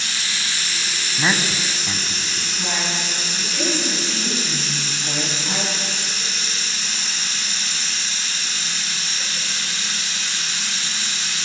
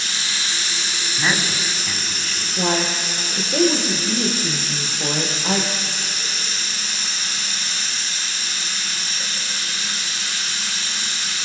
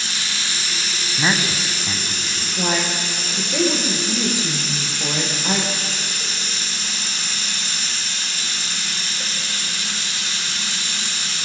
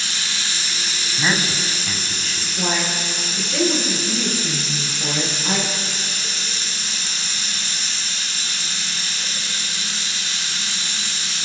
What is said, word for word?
Nurture and teaching. Right. If they were to guillotine me for it, I